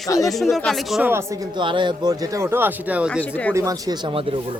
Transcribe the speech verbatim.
সুন্দর সুন্দর কালেকশন আছে কিন্তু আড়াই হাত বড় যেটা ওটাও আশি টাকা, যে পরিমাণ শেষ আমাদের ওগুলো।